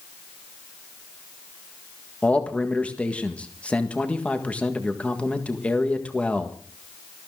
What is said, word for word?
All perimeter stations, send twenty-five percent of your complement to Area twelve.